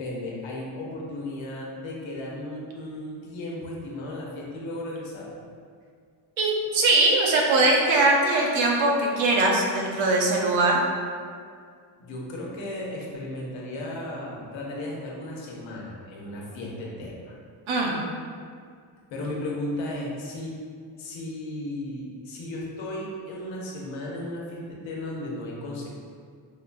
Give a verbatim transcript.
Depende, ¿hay oportunidad de quedarme un, un tiempo estimado en la fiesta y luego regresar? Y sí, o sea, puedes quedarte el tiempo que quieras dentro de ese lugar. Yo creo que experimentaría, trataría de estar una semana en una fiesta eterna. Mm, Pero mi pregunta es, si, si, si yo estoy en una semana en una fiesta eterna donde no hay consecuencias,